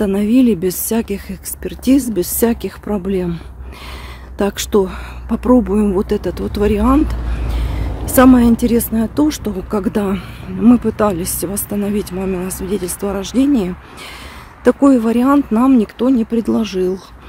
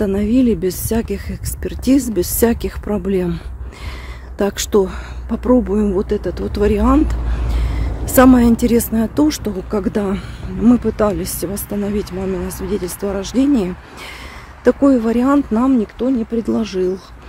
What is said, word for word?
Установили без всяких экспертиз, без всяких проблем. Так что попробуем вот этот вот вариант. Самое интересное то, что когда мы пытались восстановить мамино свидетельство о рождении, такой вариант нам никто не предложил.